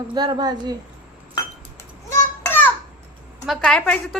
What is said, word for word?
जरा भाजी. मग काय पाहिजे?